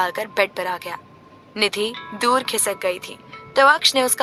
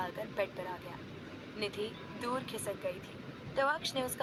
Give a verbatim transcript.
डालकर बेड पर आ गया। निधि दूर खिसक गई थी तो अक्ष ने उसका